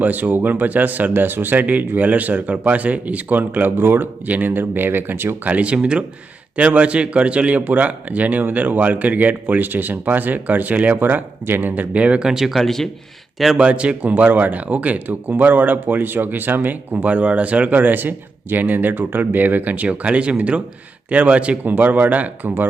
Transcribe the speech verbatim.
બસો ઓગણપચાસ સરદાર society jeweller circle પાસે ઇસ્કોન ક્લબ રોડ, જેની અંદર બે વેકન્સીઓ ખાલી છે મિત્રો. ત્યારબાદ છે કરચલિયાપુરા, જેની અંદર વાલકેર ગેટ પોલીસ સ્ટેશન પાસે કરચલિયાપુરા, જેની અંદર બે વેકન્સીઓ ખાલી છે. ત્યારબાદ છે કુંભારવાડા. ઓકે, તો કુંભારવાડા પોલીસ ચોકી સામે કુંભારવાડા સર્કલ રહેશે, જેની અંદર ટોટલ બે વેકન્સીઓ ખાલી છે મિત્રો. ત્યારબાદ છે કુંભારવાડા કુંભાર